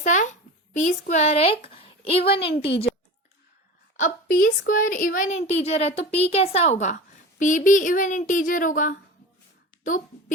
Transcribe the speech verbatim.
है p square एक even integer. अब p स्क्वायर इवन इंटीजर है तो p कैसा होगा, p भी इवन इंटीजर होगा, तो